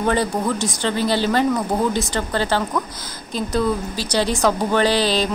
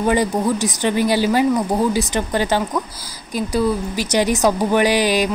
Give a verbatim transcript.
बड़े बहुत disturbing element मो बहुत डिस्टर्ब करे तांको किंतु बिचारी सब बड़े